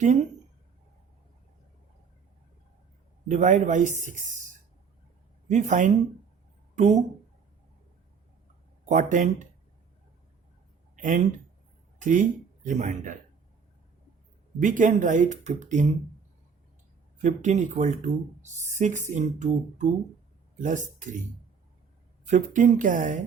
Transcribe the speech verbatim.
Fifteen divided by six. We find two quotient and three remainder. We can write fifteen. fifteen equal to six into two plus three. fifteen क्या है?